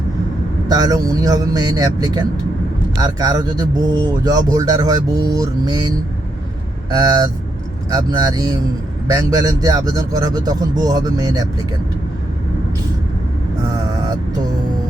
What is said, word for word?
তাহলে উনি হবে মেইন অ্যাপ্লিক্যান্ট। আর কারো যদি বউ জব হোল্ডার হয়, বউর মেইন আপনার ব্যাংক ব্যালেন্স দিয়ে আবেদন করা হবে, তখন বউ হবে মেইন অ্যাপ্লিক্যান্ট। তো